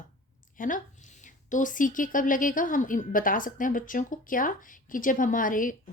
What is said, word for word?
है ना। तो सी के कब लगेगा, हम बता सकते हैं बच्चों को क्या, कि जब हमारे